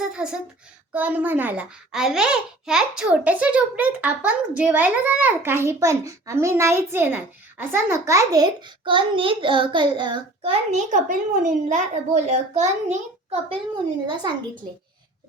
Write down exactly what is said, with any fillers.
हसत कण म्हणाला, अरे ह्या छोट्याशा झोपडीत आपण जेवायला जाणार? काही पण, आम्ही नाहीच येणार. असा नकार देत कणनी कणनी कपिल मुनींना बोल कणनी कपिल मुनींना सांगितले,